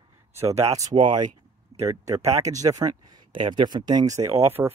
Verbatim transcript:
So that's why they're, they're packaged different. They have different things they offer